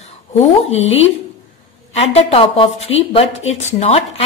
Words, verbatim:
who live at the top of tree, but it's not